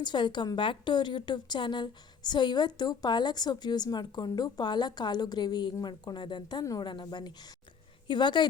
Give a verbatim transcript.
Welcome back to our YouTube channel. So ಇವತ್ತು ಪಾಲಕ್ ಸೊಪ್ಪು use ಮಾಡಿಕೊಂಡು ಪಾಲಕ್ ಆಲೂ ಗ್ರೇವಿ ಹೇಗೆ ಮಾಡ್ಕೊಳೋದಂತ ನೋಡೋಣ ಬನ್ನಿ. ಇವಾಗ